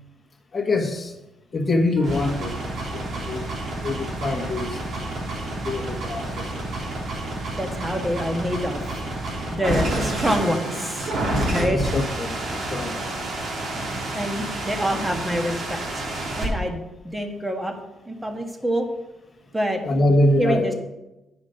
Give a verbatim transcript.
I guess if they really wanted it, they would find ways to do it without it. That's how they are made of. The strong ones, right? Structure, strong. And they all have my respect. I mean, I didn't grow up in public school, but Another hearing this